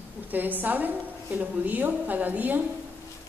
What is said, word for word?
Ustedes saben que los judíos cada día